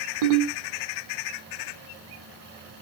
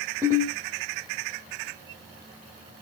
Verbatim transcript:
(no speech)